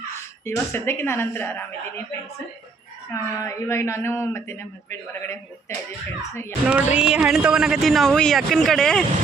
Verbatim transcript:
ಇವಾಗ ಸದ್ಯಕ್ಕೆ ನಾನಂತರ ಆರಾಮಿದ್ದೀನಿ ಫ್ರೆಂಡ್ಸ್. ಇವಾಗ ನಾನು ಮತ್ತೆ ನಮ್ಮ ಹಸ್ಬೆಂಡ್ ಹೊರಗಡೆ ಹೋಗ್ತಾ ಇದ್ದೀವಿ ಫ್ರೆಂಡ್ಸ್. ನೋಡ್ರಿ ಹಣ್ಣು ತೊಗೊಳಕತ್ತೀವಿ ನಾವು ಈ ಅಕ್ಕನ ಕಡೆ.